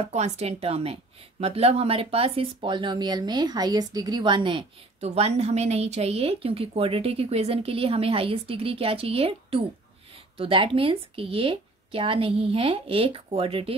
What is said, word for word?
Constant term है, मतलब हमारे पास इस पॉलिनोमियल में हाईएस्ट डिग्री वन है, तो वन हमें नहीं चाहिए क्योंकि क्वाड्रेटिक इक्वेशन के लिए हमें हाईएस्ट डिग्री क्या चाहिए, टू। तो दैट मीन्स कि ये क्या नहीं है, एक क्वाड्रेटिक